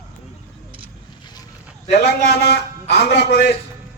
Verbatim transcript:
Telangana, Andhra Pradesh